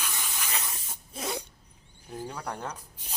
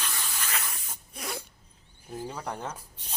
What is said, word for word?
Ini matanya